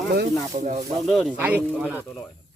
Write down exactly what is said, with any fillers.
เบิ้งเบิ้งเด้อนี่ใส่ตัวหน่อย